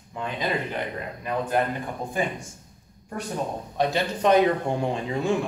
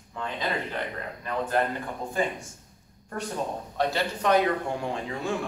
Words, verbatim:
my energy diagram. Now let's add in a couple things. First of all, identify your HOMO and your LUMO.